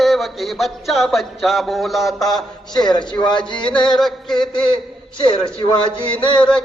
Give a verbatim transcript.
देवकी बच्चा बच्चा बोला था, शेर शिवाजी ने रखे थे, शेर शिवाजी ने रखे